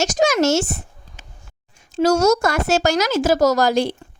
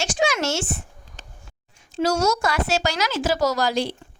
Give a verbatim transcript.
Next one is నువ్వు కాసేపైనా నిద్రపోవాలి.